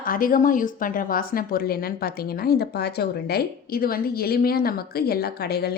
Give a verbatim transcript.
அதிகமாக யூஸ் பண்ணுற வாசனை பொருள் என்னன்னு பார்த்தீங்கன்னா இந்த பாச்ச உருண்டை. இது வந்து எளிமையாக நமக்கு எல்லா கடைகள்